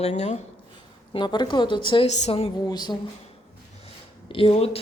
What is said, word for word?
Наприклад, оцей санвузол. І от